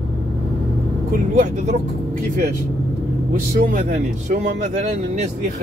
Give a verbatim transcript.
كل واحد درك كيفاش. والسومه ثاني، السومه مثلا الناس اللي